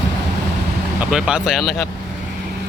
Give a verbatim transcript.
ขับโดยป๋าแสนนะครับ